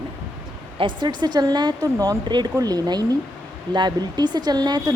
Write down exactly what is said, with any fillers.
asset से चलना है तो नॉन ट्रेड को लेना ही नहीं, लायबिलिटी से चलना है तो